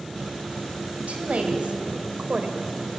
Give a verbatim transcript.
Two ladies courting.